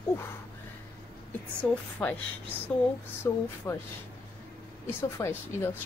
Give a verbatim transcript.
Ooh, it's so fresh, so so fresh. It's so fresh. You know,